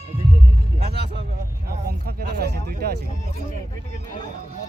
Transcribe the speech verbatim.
पंखा के दुईटा আছে